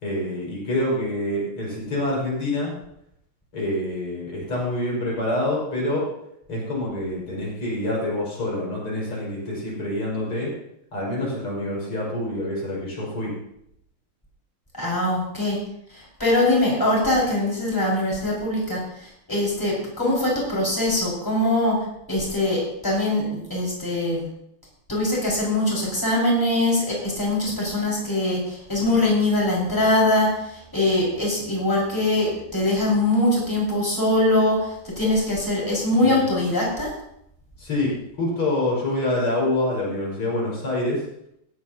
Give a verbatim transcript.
Eh, y creo que el sistema de Argentina eh, está muy bien preparado, pero es como que tenés que guiarte vos solo, no tenés a alguien que esté siempre guiándote, al menos en la universidad pública, que es a la que yo fui. Ah, ok. Pero dime, ahorita que me dices la universidad pública, este, ¿cómo fue tu proceso? ¿Cómo, este, también, este, tuviste que hacer muchos exámenes? E- Este, hay muchas personas que es muy reñida la entrada, eh, es igual que te dejan mucho tiempo solo, te tienes que hacer, es muy autodidacta. Sí, justo yo voy a la U B A, a la Universidad de Buenos Aires,